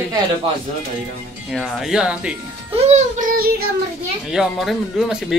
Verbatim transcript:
Kayak ada puzzle kali kamu. Ya, iya nanti. Kamu belum pernah lihat kamarnya? Iya, kamarnya dulu masih